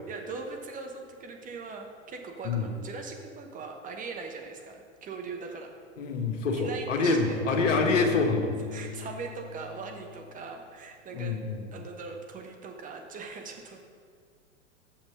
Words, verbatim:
いや動物が襲ってくる系は結構怖いかも、うん、ジュラシック・パークはありえないじゃないですか、恐竜だから。うんそうそう、ありえる、ありありえそうなの。サメとかワニとかなんか、うん、なんだろう鳥とかあっちらがちょっと